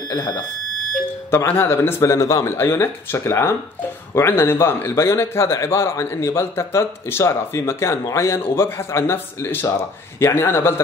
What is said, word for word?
الهدف. طبعا هذا بالنسبة لنظام الايونيك بشكل عام. وعندنا نظام البايونيك، هذا عبارة عن اني بلتقط اشارة في مكان معين وببحث عن نفس الاشارة. يعني انا بلتقط